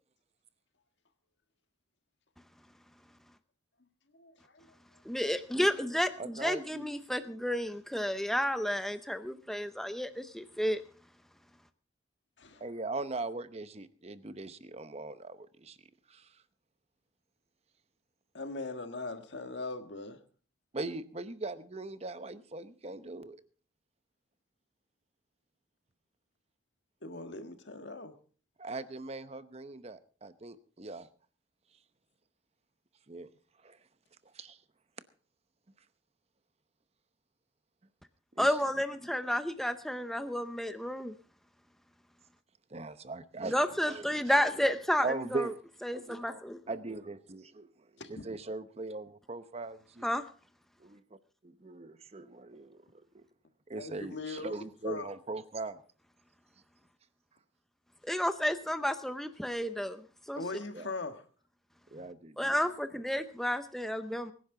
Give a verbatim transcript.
Give just, just give me fucking green, cause y'all uh, ain't turned replays all yet. This shit fit. Hey, yeah, I don't know how to work that shit. They do that shit. I don't know how to work this shit. That man don't know how to turn it off, bro. But you, but you got the green dot. Why you fuck you can't do it? It won't let me turn it off. I just made her green dot. I think, yeah. Yeah. Oh, it won't let me turn it off. He got to turn it off. Whoever made the room. Damn, so I, I go to the three dots at the top and go say somebody. I did that too. It say show replay over profile. Huh? It say show replay on profile. It gonna say something about some replay though. Some Where you from? Yeah, I did. Well, I'm from Connecticut, but I stay in Alabama.